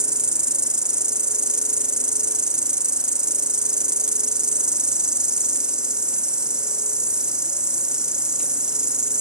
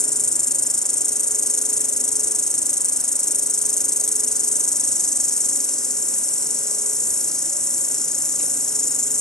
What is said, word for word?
(no speech)